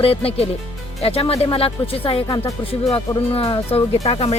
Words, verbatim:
प्रयत्न केले. याच्यामध्ये मला कृषी सहाय्यक आमचा कृषी विभागाकडून सौ गीता कांबळे